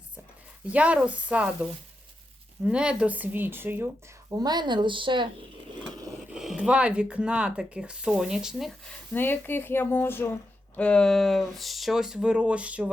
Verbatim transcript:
Я розсаду не досвідчую. У мене лише два вікна таких сонячних, на яких я можу е, щось вирощувати.